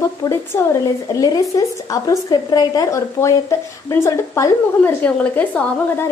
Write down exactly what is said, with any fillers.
பிடிச்ச ஒரு லிரிசிஸ்ட், அப்புறம் ஸ்கிரிப்ட் ரைட்டர், ஒரு போயட் அப்படின்னு சொல்லிட்டு பல்முகம் இருக்கு உங்களுக்கு. ஸோ அவங்க தான்